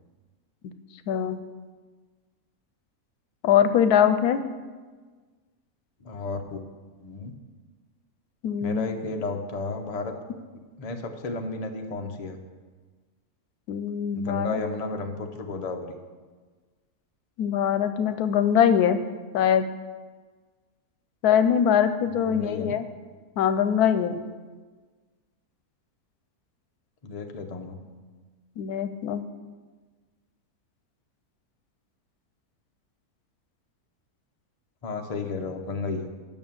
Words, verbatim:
अच्छा, और कोई डाउट है? और पूछूं? मेरा हम्म, एक ये डाउट था, भारत में सबसे लंबी नदी कौन सी है? हम्म, गंगा, भारत यमुना, ब्रह्मपुत्र, गोदावरी। भारत में तो गंगा ही है शायद। शायद नहीं, भारत की तो गंगा ही है यही है। ना? हाँ, गंगा ही है। देख लेता हूँ मैं। देख लो। हाँ, सही कह रहे हो, गंगा ही है।